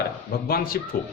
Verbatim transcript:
भगवान शिव को